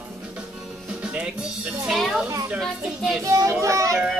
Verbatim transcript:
Next, the tail starts to get shorter.